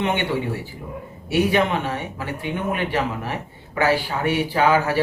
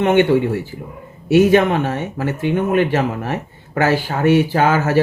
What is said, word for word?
পশ্চিমবঙ্গে তৈরি হয়েছিল। এই জামানায় মানে তৃণমূলের জামানায় প্রায় সাড়ে চার হাজার